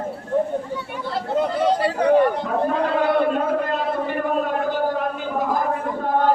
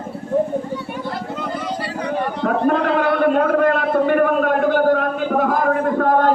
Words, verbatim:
పద్నాలుగు మూడు వేల తొమ్మిది వందల అడుగుల దూరాన్ని పదహారు నిమిషాల